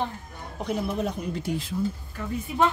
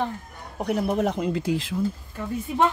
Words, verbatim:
Okay lang ba? Wala akong invitation. Kabisi ba?